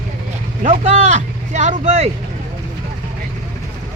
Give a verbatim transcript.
નૌકા છે હારુભાઈ